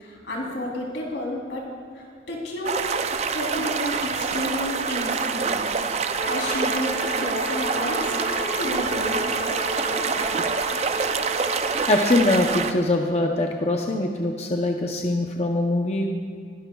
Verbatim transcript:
unforgettable, but to choose I've seen uh, pictures of uh, that crossing. It looks uh, like a scene from a movie